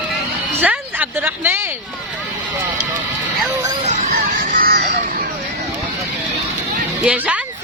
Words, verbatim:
جنز عبد الرحمن يا جنز.